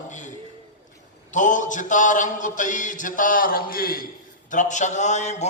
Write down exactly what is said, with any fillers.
तो जिता रंग तई जिता रंगे द्रपशगाएं